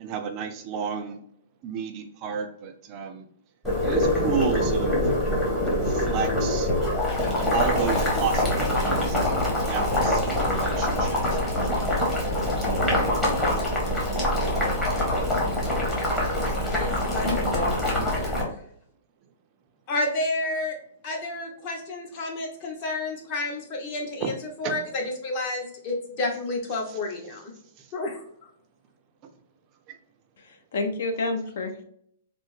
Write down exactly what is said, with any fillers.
and have a nice long meaty part, but um, it is cool to sort of flex all those possibilities of gaps in relationships. Are there other questions, comments, concerns, crimes for Ian to answer for? Because I just realized it's definitely twelve forty now. Thank you again for